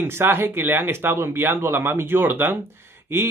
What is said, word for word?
mensaje que le han estado enviando a la mami Jordan. Y